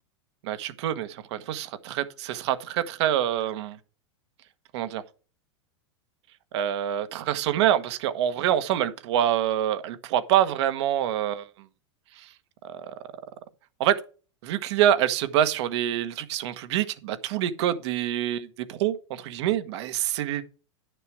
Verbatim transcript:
Bah, tu peux, mais c'est encore une fois, ce sera très t ce sera très, très, hem, comment dire? Heu, très sommaire parce qu'en vrai, en somme, elle pourra, heu, elle pourra pas vraiment, hem, heu, en fait, vu que l'I A, elle se base sur des les trucs qui sont publics, bah, tous les codes des des «pros» entre guillemets, bah, c'est des